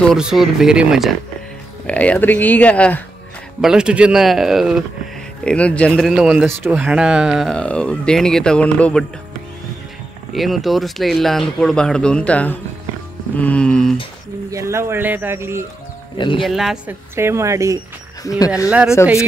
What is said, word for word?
ತೋರಿಸೋದು ಬೇರೆ ಮಜಾ. ಆದರೆ ಈಗ ಭಾಳಷ್ಟು ಜನ ಏನು ಜನರಿಂದ ಒಂದಷ್ಟು ಹಣ ದೇಣಿಗೆ ತಗೊಂಡು ಬಟ್ ಏನು ತೋರಿಸ್ಲೇ ಇಲ್ಲ ಅಂದ್ಕೊಳ್ಬಾರ್ದು ಅಂತ. ನಿಮಗೆಲ್ಲ ಒಳ್ಳೆಯದಾಗಲಿ, ನಿಮಗೆಲ್ಲ ಸಬ್ಸ್ಕ್ರೈಬ್ ಮಾಡಿ, ನೀವೆಲ್ಲರೂ